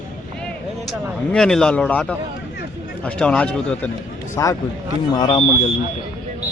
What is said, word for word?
ಹಂಗೇನಿಲ್ಲ ಅಲ್ಲೋಡ ಆಟ ಅಷ್ಟೇ. ಅವ್ನು ಆಚೆ ಕೂತ್ಕೊತಾನೆ ಸಾಕು, ಟೀಮ್ ಆರಾಮಾಗಿ ಗೆಲ್ಬಿಟ್ಟು.